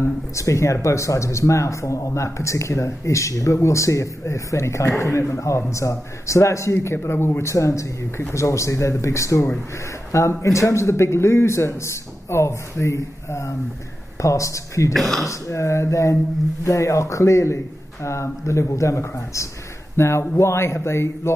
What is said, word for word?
speaking out of both sides of his mouth on, on that particular issue, but we'll see if, if any kind of commitment hardens up. So that's UKIP, but I will return to UKIP because obviously they're the big story. Um, in terms of the big losers of the um, past few days, uh, then they are clearly um, the Liberal Democrats. Now, why have they lost?